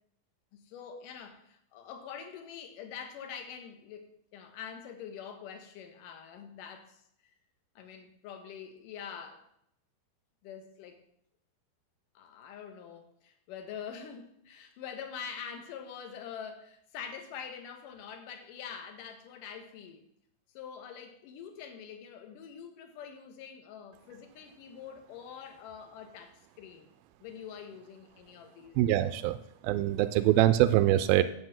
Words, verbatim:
So, you know, according to me, that's what I can, like, you know, answer to your question. Uh, that's, I mean, probably, yeah, there's like, I don't know whether whether my answer was uh, satisfied enough or not, but yeah, that's what I feel. So, uh, like, you tell me, like, you know, do you prefer using a physical keyboard or a, a touch screen when you are using any of these? Yeah, sure. And that's a good answer from your side.